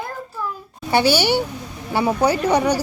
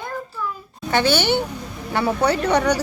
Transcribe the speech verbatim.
கவி நம்ம போயிட்டு வர்றது